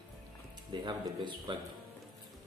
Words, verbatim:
They have the best quality.